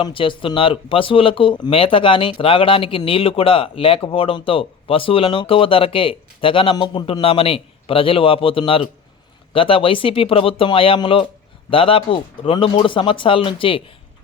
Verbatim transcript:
చేస్తున్నారు. పశువులకు మేత గాని త్రాగడానికి నీళ్లు కూడా లేకపోవడంతో పశువులను ఎక్కువ ధరకే తెగ నమ్ముకుంటున్నామని ప్రజలు వాపోతున్నారు. గత వైసీపీ ప్రభుత్వం హయాంలో దాదాపు రెండు మూడు సంవత్సరాల నుంచి